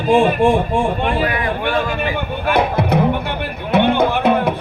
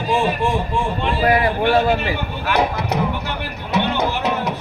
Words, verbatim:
ઓ ઓ ઓ બોલાવા મે